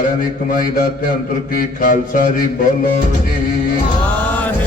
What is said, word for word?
ਸਾਰਿਆਂ ਦੀ ਕਮਾਈ ਦਾ ਧਿਆਨ ਤੁਰ ਕੇ ਖਾਲਸਾ ਜੀ ਬੋਲੋ ਜੀ।